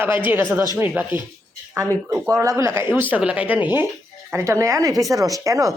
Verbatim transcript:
বাজিয়ে গেছে দশ মিনিট বাকি আমি করলাগুলা উস্তাগুলা কাইটা নি হ্যাঁ আর এটা আপনি এনো ফেসের রস এনো